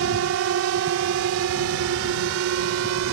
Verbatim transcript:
(no speech)